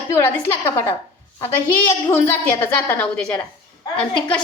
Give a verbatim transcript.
पिवळा दिसला कपाटावर. आता ही एक घेऊन जाते आता जाताना उद्याच्याला. आणि ती कशी